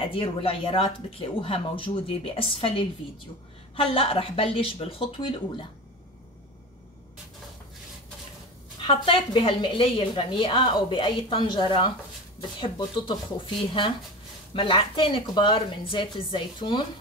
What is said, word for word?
المقادير والعيارات بتلاقوها موجودة بأسفل الفيديو. هلأ رح بلش بالخطوة الأولى. حطيت بهالمقلية الغميقة أو بأي طنجرة بتحبوا تطبخوا فيها ملعقتين كبار من زيت الزيتون